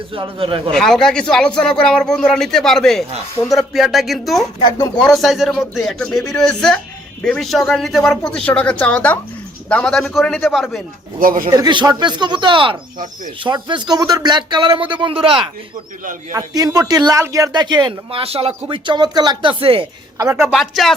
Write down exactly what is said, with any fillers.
হালকা কিছু আলোচনা করে আমার বন্ধুরা নিতে পারবে। বন্ধুরা পেয়ারটা কিন্তু একদম বড় সাইজের মধ্যে একটা বেবি রয়েছে, বেবির সহকারে নিতে পারো পঁচিশশো টাকা চাওয়া দাম, দামাদামি করে নিতে পারবেন। এর কি শর্ট পেস কবুতর, শর্ট পেস কবুতর ব্ল্যাক কালারের মধ্যে বন্ধুরা, আর তিন পট্টি লাল গিয়ার দেখেন মাশাআল্লাহ খুবই চমৎকার লাগতেছে। আর একটা বাচ্চা